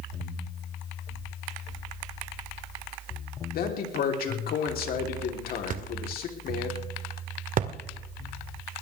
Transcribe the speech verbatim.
That departure coincided in time with a sick man